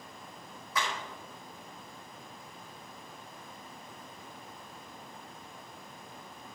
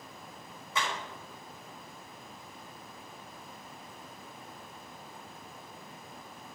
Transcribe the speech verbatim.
(no speech)